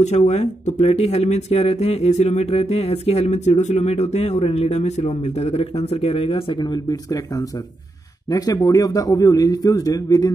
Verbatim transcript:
पूछा हुआ है। तो प्लेटी हेलमिन्थ्स क्या रहते हैं, एसिलोमेट रहते हैं, एस के हेलमिन्थ्स सीडोसिलोमेट होते हैं और एनलिडा में सिलोम मिलता है। तो करेक्ट आंसर क्या रहेगा, second will be it's correct answer. Next है body of the ovule is fused with in